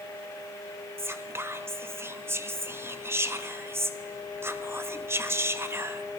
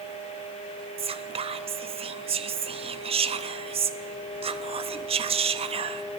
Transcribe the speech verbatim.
Sometimes the things you see in the shadows are more than just shadow.